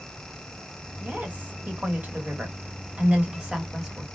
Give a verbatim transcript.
Yes, he pointed to the river, and then to the southwestward.